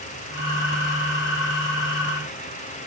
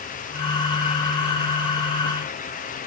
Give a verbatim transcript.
(no speech)